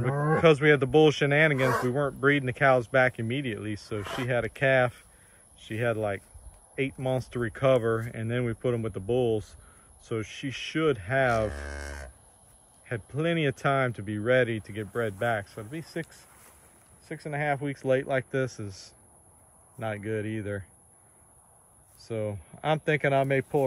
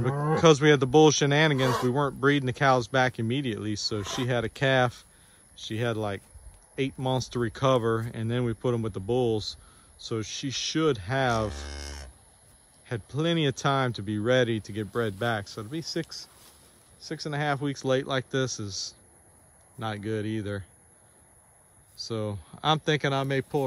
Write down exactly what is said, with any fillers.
Because we had the bull shenanigans, we weren't breeding the cows back immediately. So she had a calf. She had like eight months to recover, and then we put them with the bulls. So she should have had plenty of time to be ready to get bred back. So to be six, six and a half weeks late like this is not good either. So I'm thinking I may pull